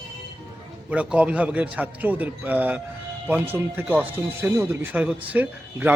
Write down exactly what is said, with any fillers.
ওরা ক বিভাগের ছাত্র, ওদের পঞ্চম থেকে অষ্টম শ্রেণী, ওদের বিষয় হচ্ছে গ্রাম